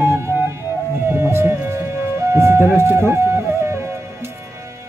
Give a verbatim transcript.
मातृभाषा इसी तरह से तो